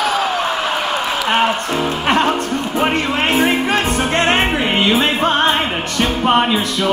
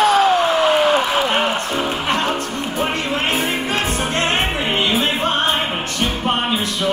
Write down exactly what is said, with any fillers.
Out, out. What are you angry? Good, so get angry. You may find a chip on your shoulder.